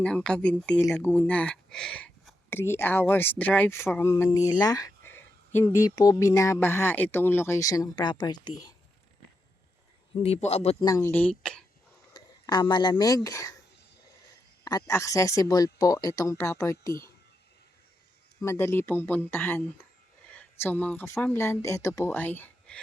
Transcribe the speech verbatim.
ng Cavinti, Laguna. three hours drive from Manila. Hindi po binabaha itong location ng property. Hindi po abot ng lake. Uh, malamig at accessible po itong property. Madali pong puntahan. So mga ka-farmland, ito po ay